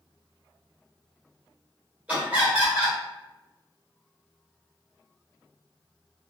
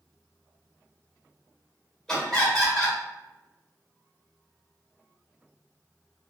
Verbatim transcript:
(no speech)